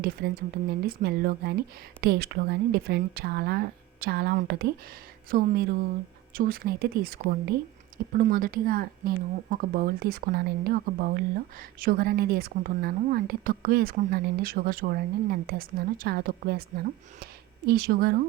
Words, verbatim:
Difference ఉంటుందండి. స్మెల్లో కానీ టేస్ట్లో కానీ డిఫరెంట్ చాలా చాలా ఉంటుంది. సో మీరు చూసుకుని అయితే తీసుకోండి. ఇప్పుడు మొదటిగా నేను ఒక బౌల్ తీసుకున్నానండి. ఒక బౌల్లో షుగర్ అనేది వేసుకుంటున్నాను. అంటే తక్కువ వేసుకుంటున్నానండి షుగర్. చూడండి నేను ఎంత వేస్తున్నాను, చాలా తక్కువ వేస్తున్నాను. ఈ షుగరు